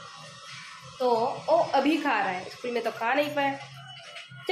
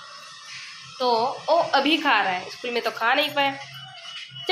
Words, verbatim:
तो ओ अभी खा रहा है, स्कूल में तो खा नहीं पाया।